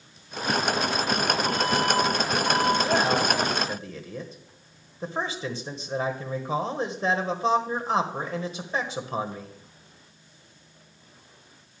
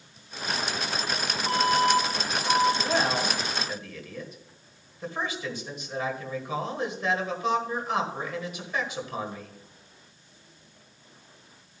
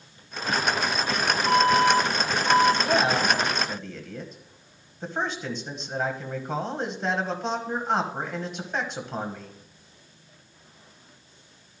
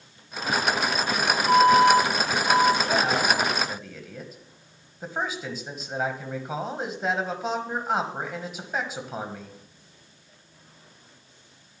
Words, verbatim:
Well, said the idiot, the first instance that I can recall is that of a Wagner opera and its effects upon me.